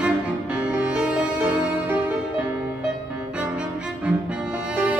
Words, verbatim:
(no speech)